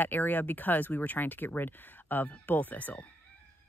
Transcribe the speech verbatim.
area because we were trying to get rid of bull thistle.